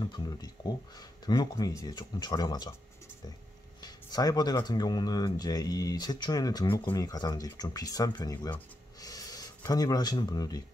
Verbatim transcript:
분들도 있고, 등록금이 이제 조금 저렴하죠. 네. 사이버대 같은 경우는 이제 이 셋 중에는 등록금이 가장 이제 좀 비싼 편이고요. 편입을 하시는 분들도 있고,